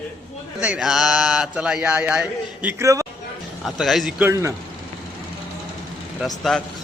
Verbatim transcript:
चला या या इकडं आता काहीच इकडनं रस्ता